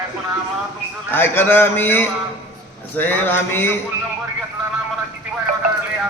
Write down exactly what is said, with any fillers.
ऐका ना, आम्ही साहेब आम्ही